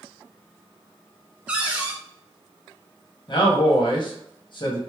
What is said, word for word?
Now, boys, said the